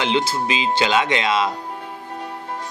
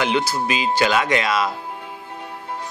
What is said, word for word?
लुत्फ भी चला गया।